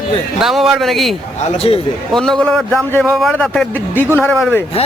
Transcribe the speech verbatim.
দামও বাড়বে নাকি? অন্যগুলোর দাম যেভাবে বাড়ে তার থেকে দ্বিগুণ হারে বাড়বে।